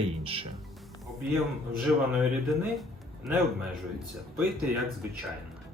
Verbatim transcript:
інше. Об'єм вживаної рідини не обмежується. Пийте як звичайно.